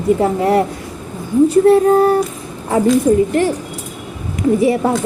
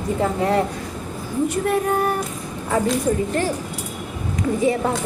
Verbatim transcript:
இருக்காங்க. மனோஜ் வேறா அப்படின்னு சொல்லிட்டு விஜயை பார்க்க